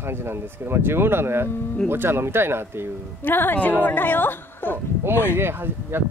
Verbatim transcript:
感じなんですけど、まあ、自分らのやお茶飲みたいなっていう、ああ自分らよ思いではやって